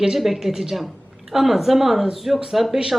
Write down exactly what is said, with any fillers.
Gece bekleteceğim. Ama zamanınız yoksa beş